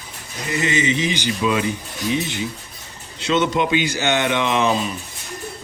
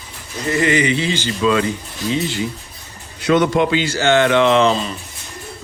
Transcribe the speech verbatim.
Hey, easy, buddy. Easy. Show the puppies at um